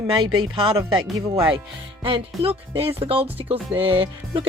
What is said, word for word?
may be part of that giveaway. And look, there's the gold stickles there. Look